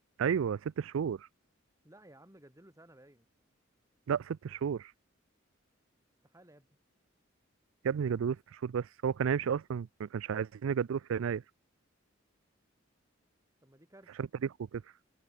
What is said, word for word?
ايوه ست شهور. لا يا عم، جدله سنه باين. لا ست شهور. استحاله يا ابني. يا ابني جددوه ست شهور بس، هو كان هيمشي اصلا، ما كانش عايزين يجددوه في يناير طب ما دي كارثه. عشان تاريخه وكده.